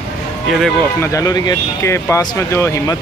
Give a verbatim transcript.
ये देखो अपना जालोरी गेट के पास में जो हिम्मत